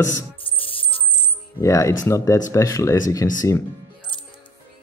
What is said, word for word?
Yeah, it's not that special, as you can see.